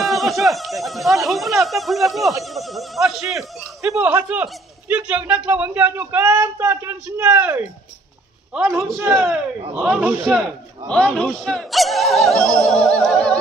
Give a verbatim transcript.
anh không có làm ta phun ra cô anh xì khi bộ hạt rồi giết rừng đất là vấn đề nhiều cam ta chân sinh này anh không xì anh không xì anh không xì